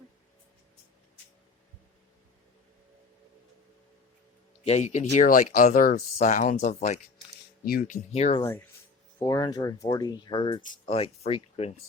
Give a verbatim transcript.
Yeah, you can hear like other sounds of like, you can hear like four hundred forty hertz like frequency.